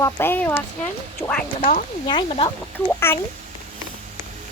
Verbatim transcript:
Bọp ấy hoặc ngắn chú anh mà đó nhái mà đó mà cứu anh